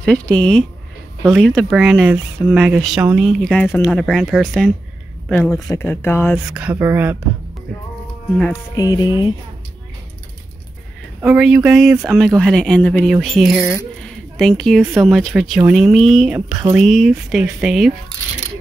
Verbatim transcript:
fifty. I believe the brand is Magashoni. You guys, I'm not a brand person, but it looks like a gauze cover-up. And that's eighty. Alright, you guys, I'm gonna go ahead and end the video here. Thank you so much for joining me. Please stay safe.